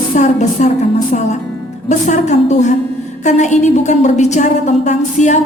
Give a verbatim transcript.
besar-besarkan masalah. Besarkan Tuhan, karena ini bukan berbicara tentang siapa